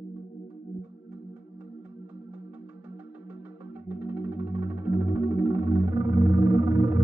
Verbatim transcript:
(no speech)